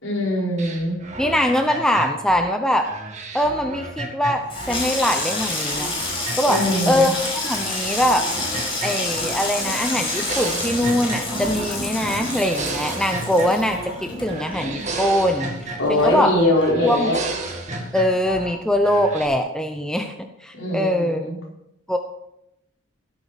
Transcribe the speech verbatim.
อืมนี่นางก็มาถามฉันว่าแบบเออมันไม่คิดว่าฉันให้หลานเลี้ยงแบบนี้เนาะก็บออืกเออมแบบนี้แบบไอ้อะไรนะอาหารญี่ปุ่นที่นู่นอ่ะจะมีไหมนะอะไรอย่างเงี้ยนางกลัวว่านางจะคิดถึงอาหารญี่ปุ่นโอ้ฉันก็บอกยมีเยอะแยะพวกเออมีทั่วโลกแหละอะไรอย่างเงี้ยอืเออม